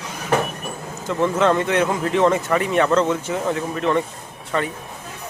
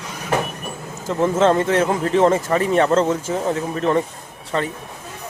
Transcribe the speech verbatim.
তো বন্ধুরা, আমি তো এরকম ভিডিও অনেক ছাড়ি, আমি আবারও বলছি এরকম ভিডিও অনেক ছাড়ি।